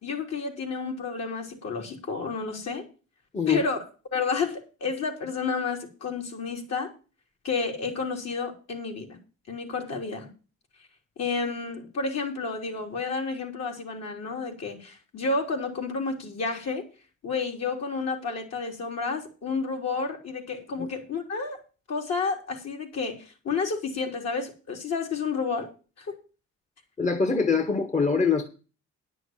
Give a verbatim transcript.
yo creo que ella tiene un problema psicológico, o no lo sé, Ujú. pero, ¿verdad? Es la persona más consumista que he conocido en mi vida, en mi corta vida. Em, por ejemplo, digo, voy a dar un ejemplo así banal, ¿no? De que yo cuando compro maquillaje, güey, yo con una paleta de sombras, un rubor y de que, como que una cosa así de que una es suficiente, ¿sabes? ¿Sí sabes qué es un rubor? La cosa que te da como color en las